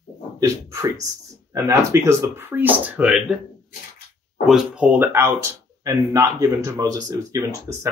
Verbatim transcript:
is priests. And that's because the priesthood was pulled out and not given to Moses. It was given to the